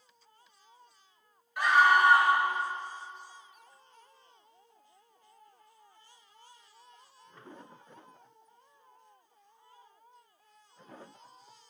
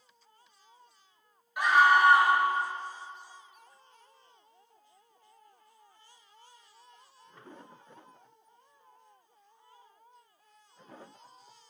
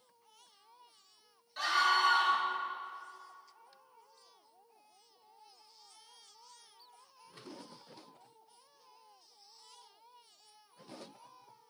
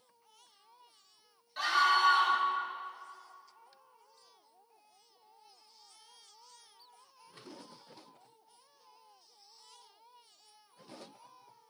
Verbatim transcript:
(no speech)